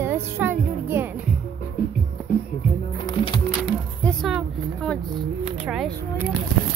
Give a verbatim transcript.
Let's try to do it again. This time, I'm going to try to show you.